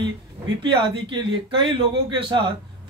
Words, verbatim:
BP आदि के लिए कई लोगों के साथ